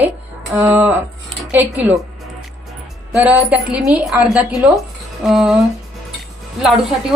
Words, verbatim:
एक किलो, तर त्यातली मी अर्धा किलो लाडूसाठी